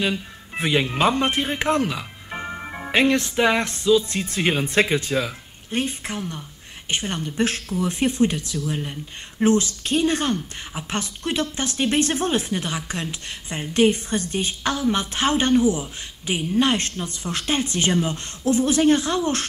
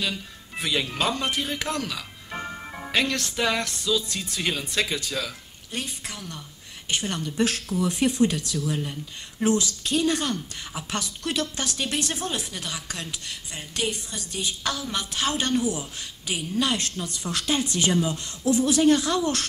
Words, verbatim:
wie jeng Mama ihre Kanner. Enges da, so zieht sie ihren Zeckeltje. Lief Kanner, ich will an de Büsch go für Futter zu holen. Lost keine ran, aber passt gut ob, dass die böse Wolf nicht dran könnt, weil die frisst dich all mat Haut an Haar. Den Neischnotz verstellt sich immer, over seine rauer